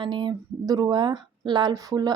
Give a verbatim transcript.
आणि दुर्वा लाल फुलं